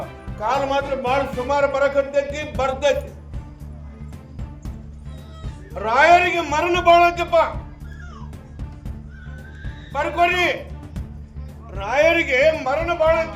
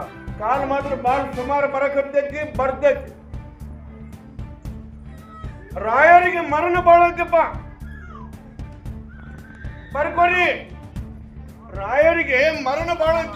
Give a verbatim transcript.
काल मात्र बाल सुमार बरकत्ते बर्दे रायರಿಗೆ ಮರಣ ಬಾಳಕಪ್ಪ ಬರ್ಕೋರಿ ರಾಯರಿಗೆ ಮರಣ ಬಾಳಕ